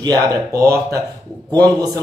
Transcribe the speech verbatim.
que abre a porta, quando você